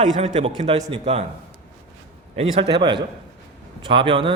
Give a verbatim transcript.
이상일 때 먹힌다 했으니까 n이 살 때 해봐야죠. 좌변은